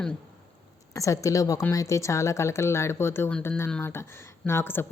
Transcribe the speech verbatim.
సత్యలో ముఖం అయితే చాలా కలకలలాడిపోతూ ఉంటుందన్నమాట. నాకు సపోర్ట్